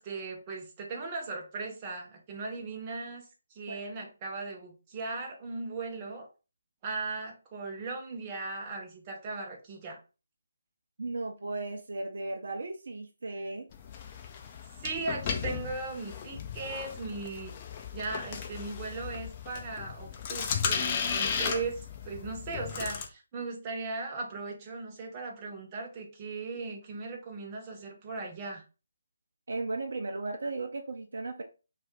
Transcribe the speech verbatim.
Te pues, te tengo una sorpresa, a que no adivinas quién acaba de buquear un vuelo a Colombia a visitarte a Barranquilla. No puede ser, ¿de verdad lo hiciste? Sí, aquí tengo mi ticket, mi ya, este, mi vuelo es para octubre, entonces, pues, no sé, o sea, me gustaría aprovecho, no sé, para preguntarte, ¿qué qué me recomiendas hacer por allá? Eh, bueno, en primer lugar te digo que escogiste una fecha